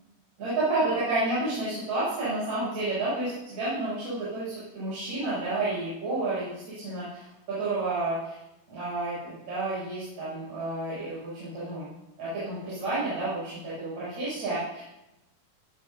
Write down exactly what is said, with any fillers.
Ну, это правда такая необычная ситуация на самом деле, да. То есть тебя научил готовить всё-таки мужчина, да, и повар, и действительно, у которого, а, да, есть там, а, и, в общем-то, ну, э, к этому призвание, да, в общем-то, это его профессия.